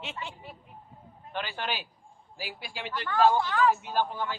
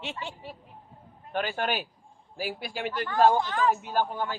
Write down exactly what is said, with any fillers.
Sorry, sorry. Na-impis kami tuloy ko sa awak. Isang bilang ko nga may